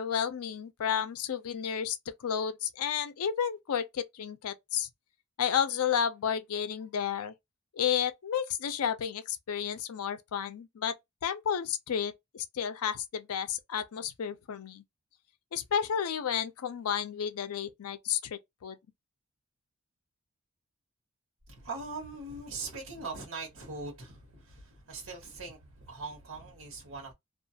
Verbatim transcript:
overwhelming, from souvenirs to clothes and even quirky trinkets. I also love bargaining there. It makes the shopping experience more fun, but Temple Street still has the best atmosphere for me, especially when combined with the late night street food. Um, speaking of night food, I still think Hong Kong is one of